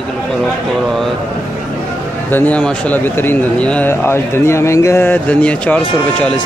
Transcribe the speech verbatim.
फरोख्त हो रहा है। धनिया माशाल्लाह बेहतरीन धनिया है। आज धनिया महंगा है। धनिया चार सौ रुपये चालीस